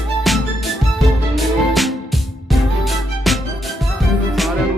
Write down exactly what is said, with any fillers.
(no speech)